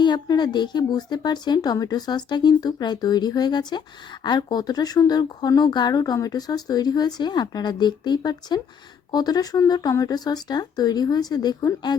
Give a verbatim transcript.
আপনারা দেখে বুঝতে পারছেন টমেটো সসটা কিন্তু প্রায় তৈরি হয়ে গেছে। আর কতটা সুন্দর ঘন গাঢ় টমেটো সস তৈরি হয়েছে আপনারা দেখতেই পাচ্ছেন। কতটা সুন্দর টমেটো সসটা তৈরি হয়েছে দেখুন।